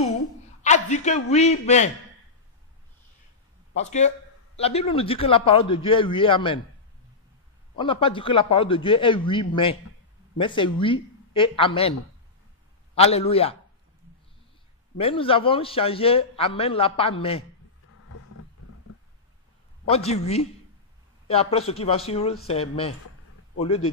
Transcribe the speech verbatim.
a dit que oui, mais. Parce que la Bible nous dit que la parole de Dieu est oui et amen. On n'a pas dit que la parole de Dieu est oui, mais. Mais c'est oui et amen. Alléluia. Mais nous avons changé amen là par mais. On dit oui, et après ce qui va suivre, c'est mais. Au lieu de